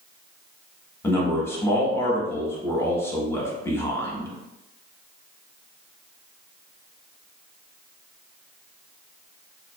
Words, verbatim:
A number of small articles were also left behind.